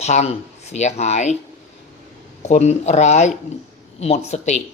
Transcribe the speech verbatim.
พังเสียหายคนร้ายหมดสติ